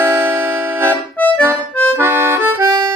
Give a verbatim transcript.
(no speech)